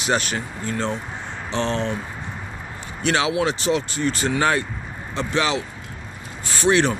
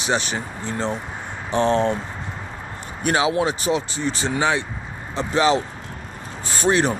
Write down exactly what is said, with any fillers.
session, you know. Um, you know, I want to talk to you tonight about freedom.